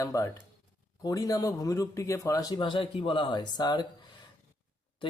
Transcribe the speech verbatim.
Lambert. কোরি নামক ভূমিরূপটিকে ফরাসি ভাষায় কি বলা হয়? সার্ক। তো